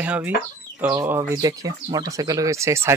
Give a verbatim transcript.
अभी तो अभी देखिए मोटरसाइकिल से